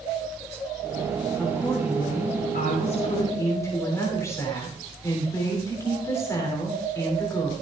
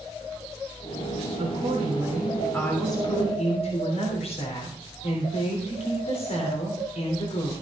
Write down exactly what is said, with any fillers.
Accordingly, I was put into another sack and bade to keep the saddle and the girl.